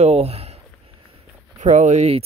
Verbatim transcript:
Probably